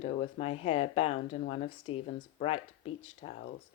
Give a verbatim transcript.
with my hair bound in one of Stephen's bright beach towels